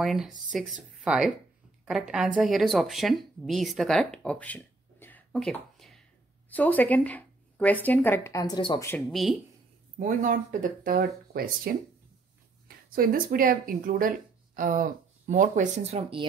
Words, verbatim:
zero point six five. Correct answer here is option B is the correct option. Okay. So second question, correct answer is option B. Moving on to the third question. So in this video I have included uh, more questions from E M